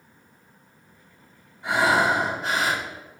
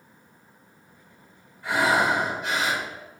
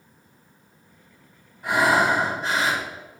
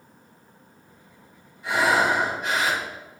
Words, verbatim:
(no speech)